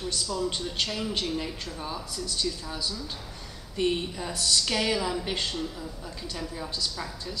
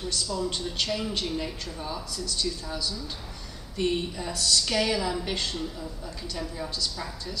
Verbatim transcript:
respond to the changing nature of art since two thousand, the uh, scale ambition of uh, contemporary artist practice,